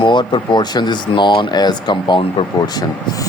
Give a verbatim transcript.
More proportion is known as compound proportion.